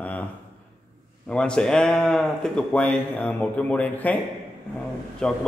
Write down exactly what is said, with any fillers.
à, Ngọc Anh sẽ tiếp tục quay một cái model khác cho các bạn.